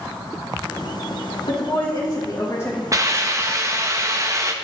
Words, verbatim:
With the boys instantly overtook